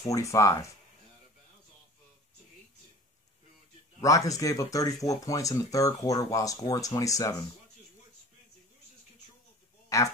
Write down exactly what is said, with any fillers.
forty-five. Rockets gave up thirty-four points in the third quarter while scored twenty-seven.